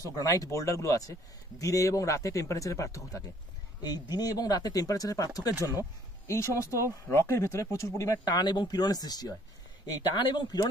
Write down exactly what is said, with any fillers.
Granite বোল্ডারগুলো আছে দিনে এবং রাতে টেম্পারেচারের পার্থক্য থাকে। এই দিনে এবং রাতে টেম্পারেচারের পার্থক্যের জন্য এই সমস্ত রকের ভেতরে প্রচুর পরিমাণে টান এবং পীড়নের সৃষ্টি হয়। এই টান এবং পীড়ন